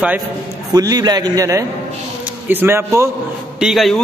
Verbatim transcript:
Five fully black engine है। इसमें आपको टी का यूज